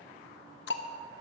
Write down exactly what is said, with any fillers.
(no speech)